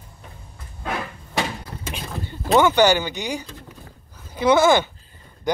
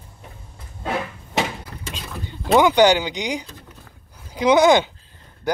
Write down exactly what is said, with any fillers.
Come on, Fatty McGee. Come on.